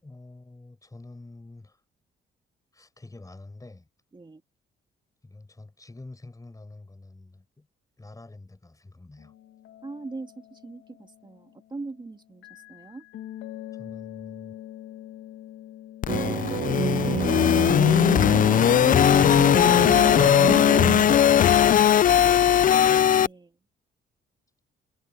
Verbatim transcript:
어, 저는 되게 많은데, 네. 지금, 저, 지금 생각나는 거는 라라랜드가 생각나요. 아, 네, 저도 재밌게 봤어요. 어떤 부분이 좋으셨어요? 저는 네.